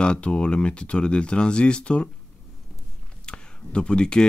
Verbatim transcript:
l'emettitore del transistor, dopodiché